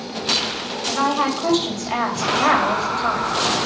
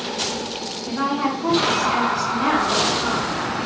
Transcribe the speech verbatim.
And I had plenty to ask now at the time.